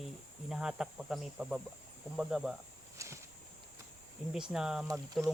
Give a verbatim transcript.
hinahatak pa kami pababa. Kumbaga ba, imbis na magtulong